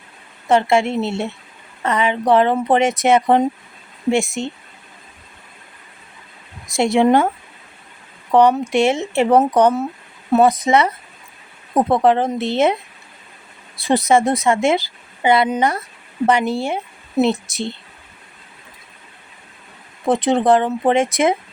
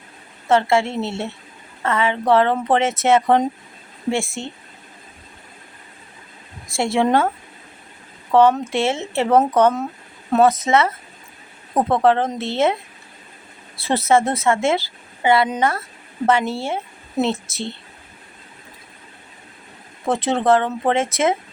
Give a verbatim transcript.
তরকারি নিলে। আর গরম পড়েছে এখন বেশি, সেই জন্য কম তেল এবং কম মশলা উপকরণ দিয়ে সুস্বাদু স্বাদের রান্না বানিয়ে নিচ্ছি। প্রচুর গরম পড়েছে।